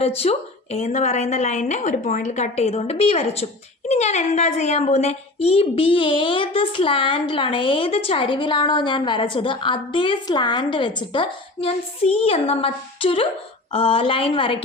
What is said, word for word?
വരച്ചു, എ എന്ന് പറയുന്ന ലൈനിനെ ഒരു പോയിന്റിൽ കട്ട് ചെയ്തുകൊണ്ട് ബി വരച്ചു. ഇനി ഞാൻ എന്താ ചെയ്യാൻ പോകുന്നത്? ഈ ബി ഏത് സ്ലാൻഡിലാണ്, ഏത് ചരിവിലാണോ ഞാൻ വരച്ചത് അതേ സ്ലാൻഡ് വെച്ചിട്ട് ഞാൻ സി എന്ന മറ്റൊരു ലൈൻ വരയ്ക്കും.